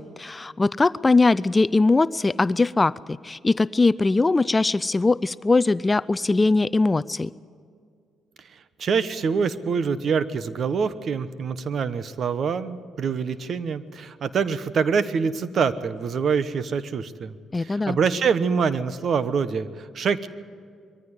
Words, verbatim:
Вот как понять, где эмоции, а где факты? И какие приемы чаще всего используют для усиления эмоций? Чаще всего используют яркие заголовки, эмоциональные слова, преувеличения, а также фотографии или цитаты, вызывающие сочувствие. Это да. Обращая внимание на слова вроде «шокировать»,